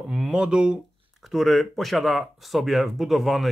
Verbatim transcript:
moduł, który posiada w sobie wbudowany